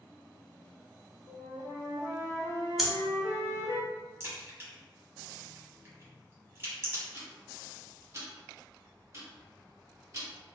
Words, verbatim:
(no speech)